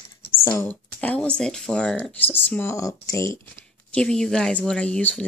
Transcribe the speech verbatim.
So that was it for just a small update, giving you guys what I use for